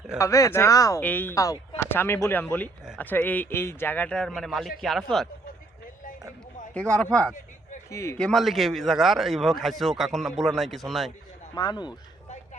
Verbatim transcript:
এই আচ্ছা আমি বলি আমি বলি আচ্ছা এই এই জায়গাটার মানে মালিক কি আরাফাত? কে আরাফাত? কি কে মালিক এই জায়গার? এইভাবে খাইছো কখন বলে নাই কিছু নাই মানুষ